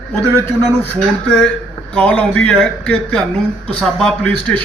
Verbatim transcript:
ਉਹਦੇ ਵਿੱਚ ਉਹਨਾਂ ਨੂੰ ਫੋਨ ਤੇ ਕਾਲ ਆਉਂਦੀ ਹੈ ਕਿ ਤੁਹਾਨੂੰ ਕਸਾਬਾ ਪੁਲਿਸ ਸਟੇਸ਼ਨ